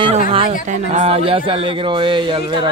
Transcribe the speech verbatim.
enojado, está enojado. Ah, ya se alegró ella al ver a